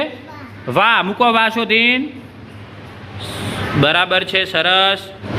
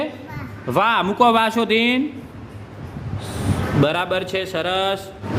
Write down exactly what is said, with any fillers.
વા મૂકો વા શોધીન બરાબર છે, સરસ।